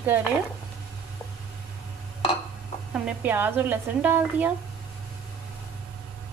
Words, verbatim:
करें। हमने प्याज और लहसुन डाल दिया।